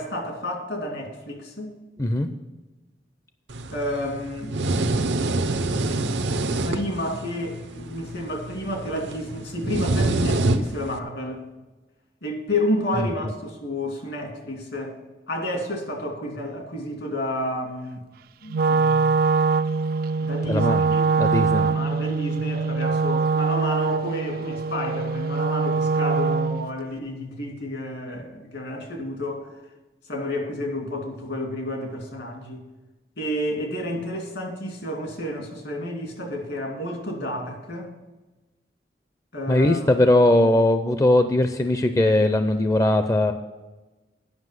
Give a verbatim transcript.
È stata fatta da Netflix. Mm-hmm. ehm, prima che mi sembra prima che la Disney, sì, prima che la Disney venisse la Marvel, e per un po' è rimasto su, su Netflix. Adesso è stato acquisito, acquisito da, da Disney, da Disney. Marvel Disney, attraverso mano a mano, come, come Spider-Man, mano a mano che scadono i diritti che, che avevano ceduto, stanno riacquisendo un po' tutto quello che riguarda i personaggi. E, ed era interessantissima come serie, non so se l'hai mai vista, perché era molto dark. Mai vista, però ho avuto diversi amici che l'hanno divorata.